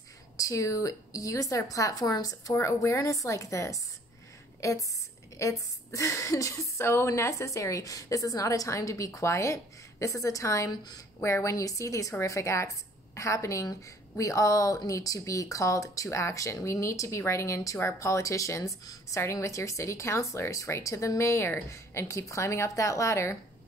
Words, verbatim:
to use their platforms for awareness like this. It's, it's just so necessary. This is not a time to be quiet. This is a time where when you see these horrific acts happening, we all need to be called to action. We need to be writing into our politicians, starting with your city councilors, write to the mayor, and keep climbing up that ladder.